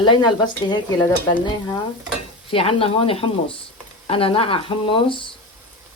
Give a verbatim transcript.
خلينا البصلة هيك لدبلناها. في عنا هون حمص، انا نقع حمص